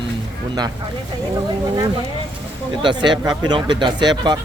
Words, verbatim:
คุณนะเป็นตาแซ่บครับพี่น้องเป็นตาแซ่บครับ